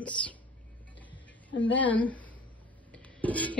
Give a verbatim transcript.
And then